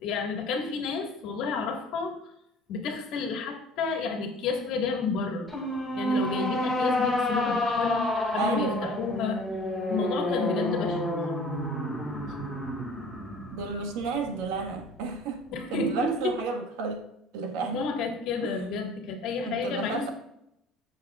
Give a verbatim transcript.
يعني ده كان في ناس والله أعرفها بتغسل حتى يعني أكياس وهي جاية من برّه، يعني لو جايبين أكياس بيغسلوها بالخل قبل ما يفتحوها، الموضوع كان بجد بشع. دول مش ناس دول أنا كنت بارسل حاجة بالخل فعلًا. ماما كانت كده بجد، كانت أي كنت حاجة مع إن باخاف